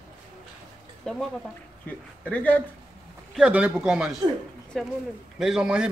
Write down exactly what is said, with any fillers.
C'est moi, papa. Regarde, qui a donné pour qu'on mange? C'est moi-même. Mais ils ont mangé.